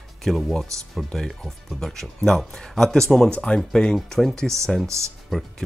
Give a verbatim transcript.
kilowatts per day of production. Now, at this moment, I'm paying twenty cents per